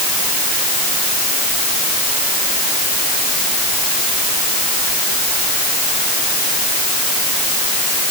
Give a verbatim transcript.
(no speech)